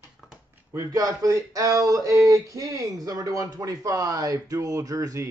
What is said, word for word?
We've got for the L A Kings, number to one twenty-five, dual jersey.